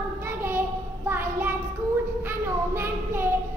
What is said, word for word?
Out the day, while at school, an old man play.